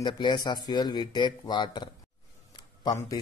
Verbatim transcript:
In the place of fuel we take water. Pump is